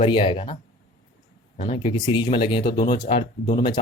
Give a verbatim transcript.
ही आएगा ना, है ना, क्योंकि सीरीज में लगे हैं तो दोनों चार दोनों में